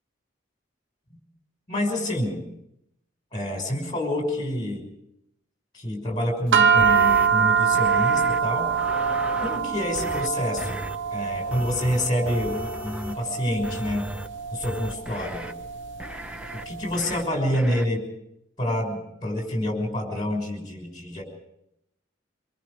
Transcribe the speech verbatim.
Mas assim, é, você me falou que, que trabalha como, com, como nutricionista e tal. Como que é esse processo, é, quando você recebe um paciente, né, no seu consultório? O que que você avalia nele para para definir algum padrão de, de, de, de